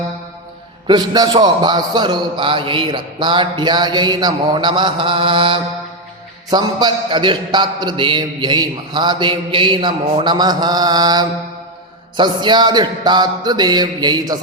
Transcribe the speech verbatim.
कृष्णशोभास्वरूपायै रत्नाढ्यायै नमो नमः सम्पत्कधिष्ठातृदेव्यै महादेव्यै नमो नमः सस्याधिष्ठातृदेव्यै च